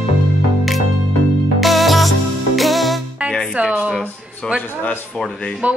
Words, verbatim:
Yeah, he so, ditched us. So what, it's just us four today.